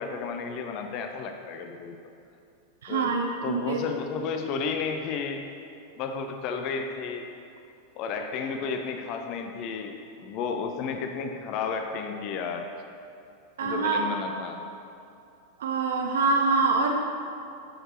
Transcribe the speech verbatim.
करने के लिए बनाते हैं, ऐसा लगता है कभी तो। हाँ, तो वो सिर्फ उसमें कोई स्टोरी नहीं थी, बस वो तो चल रही थी और एक्टिंग भी कोई इतनी खास नहीं थी। वो उसने कितनी खराब एक्टिंग की यार, जो विलेन बना था। हाँ हाँ, और